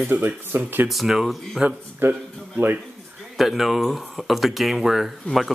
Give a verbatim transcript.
that like some kids know have that like that know of the game where Michael